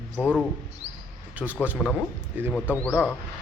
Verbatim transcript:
Bore చూసుకోవచ్చు మనము. ఇది మొత్తం కూడా